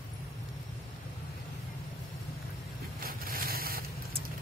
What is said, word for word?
(no speech)